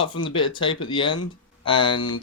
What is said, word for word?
Apart from the bit of tape at the end, and